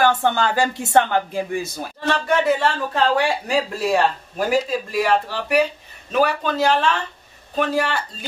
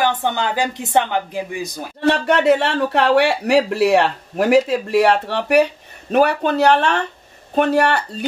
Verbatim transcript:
ensemble avec qui ça m'a bien besoin. On a regardé là nous ka ouais mes blé a. Moi mettre blé à tremper. Nous qu'on y a là, qu'on y a